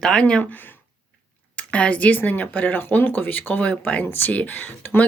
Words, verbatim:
питання здійснення перерахунку військової пенсії. Тому